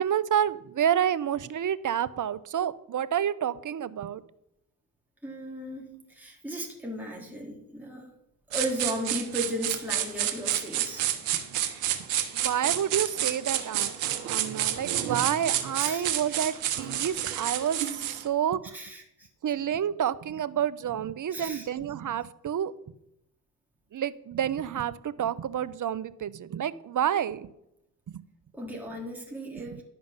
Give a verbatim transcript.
Moments are where I emotionally tap out. So, what are you talking about? Mm, just imagine uh, a zombie pigeon flying at your face. Why would you say that, Am- Amna? Like, why I was at peace? I was so chilling talking about zombies, and then you have to like then you have to talk about zombie pigeon. Like, why? Okay, honestly, if